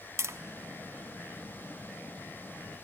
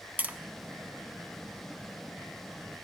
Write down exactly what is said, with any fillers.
(no speech)